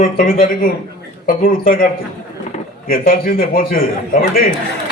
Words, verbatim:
తొమ్మిది తారీఖు పదమూడు ఉత్తరాఖండ్ వెళ్తాల్సిందే పోల్సిందే కాబట్టి